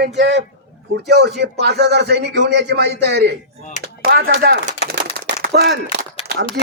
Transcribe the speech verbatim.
पुढच्या वर्षी पाच हजार सैनिक घेऊन याची माझी तयारी आहे. पाच हजार पण आमची